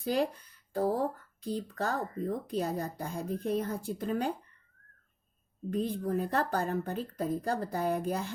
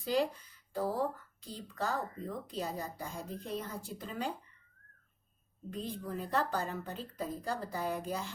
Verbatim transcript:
से तो कीप का उपयोग किया जाता है। देखिए यहाँ चित्र में बीज बोने का पारंपरिक तरीका बताया गया है।